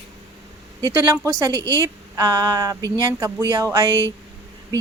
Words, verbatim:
Dito lang po sa Liip, ah, Binyan, Cabuyao ay